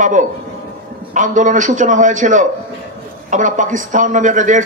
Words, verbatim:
আন্দোলনের সূচনা হয়েছিল। আমরা পাকিস্তান নামে একটা দেশ